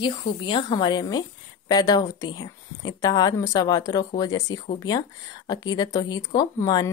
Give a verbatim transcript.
ये खूबियाँ हमारे में पैदा होती हैं। इत्तेहाद, मुसावात और अखुवत जैसी खूबियाँ अकीदत तौहीद को मानने